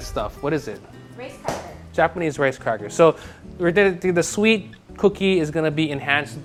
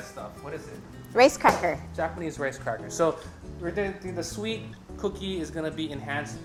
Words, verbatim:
stuff. What is it? Rice cracker. Japanese rice cracker. So we're gonna do the sweet cookie is gonna be enhanced